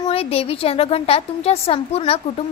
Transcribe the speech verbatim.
त्यामुळे देवी चंद्रघंटा तुमच्या संपूर्ण कुटुंब